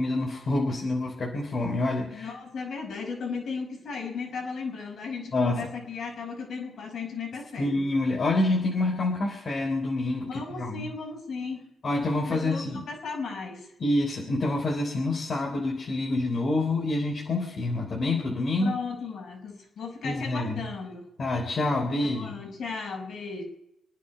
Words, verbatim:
comida no fogo, senão eu vou ficar com fome, olha. Nossa, é verdade, eu também tenho que sair, nem estava lembrando. A gente Nossa, conversa aqui e acaba que o tempo passa, a gente nem percebe. sim, mulher. Olha, a gente tem que marcar um café no domingo, que Vamos tal? sim, vamos sim. Ó, então vamos fazer Precisamos assim. conversar mais. Isso, então vou fazer assim, no sábado eu te ligo de novo e a gente confirma, tá bem, para o domingo? Pronto, Marcos. Vou ficar Pois te é. aguardando. Tá, tchau, Tá beijo. bom, tchau, beijo.